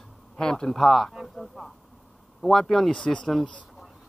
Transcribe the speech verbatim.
Hampton Park. Hampton Park. It won't be on your systems.